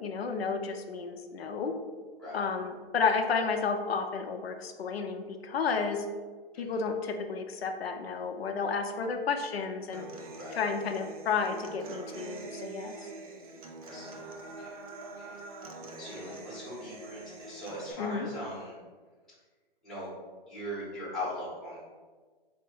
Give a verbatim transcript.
You know, no just means no. Right. Um, but I, I find myself often over explaining because people don't typically accept that no, or they'll ask further questions and try and kind of pry to get me to say yes. Hmm.